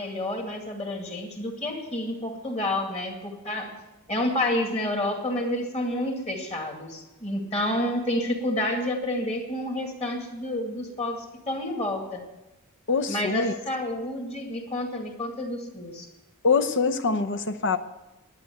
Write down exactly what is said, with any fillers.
melhor e mais abrangente do que aqui em Portugal, né? Portugal é um país na Europa, mas eles são muito fechados. Então, tem dificuldade de aprender com o restante do, dos povos que estão em volta. O mas SUS, a saúde, me conta, me conta do SUS. O SUS, como você fala,